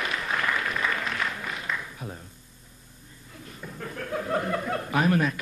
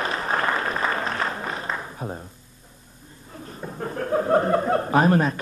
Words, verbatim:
Hello. I'm an actor.